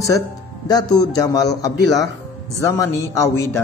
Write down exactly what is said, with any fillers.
Set, Datuk Jamal Abdillah, Zamani Awi dan